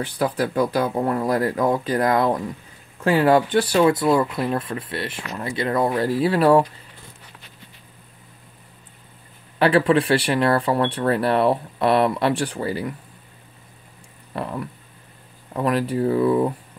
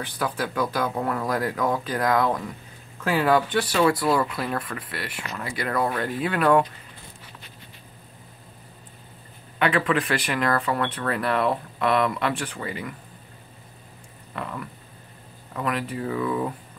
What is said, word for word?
stuff that built up. I want to let it all get out and clean it up just so it's a little cleaner for the fish when I get it all ready. Even though I could put a fish in there if I want to right now. Um, I'm just waiting. Um, I want to do